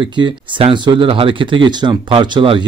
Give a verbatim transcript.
sensörleri harekete geçiren parçalar